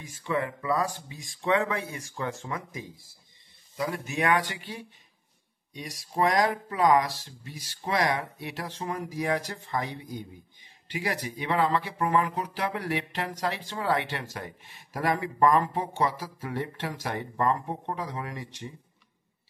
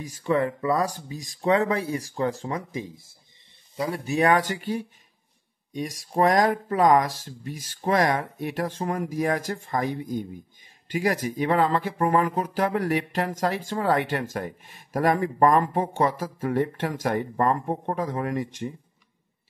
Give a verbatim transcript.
B square plus B square by A square সমান তেইশ। তাহলে দেয়া আছে কি এ স্কোয়ার প্লাস বি স্কোয়ার এটা সমান দিয়ে আছে ফাইভ এ বি। ঠিক আছে, এবার আমাকে প্রমাণ করতে হবে লেফট হ্যান্ড সাইড সমান রাইট হ্যান্ড সাইড। তাহলে আমি বাম পক্ষ অর্থাৎ লেফট হ্যান্ড সাইড বাম পক্ষটা ধরে নিচ্ছি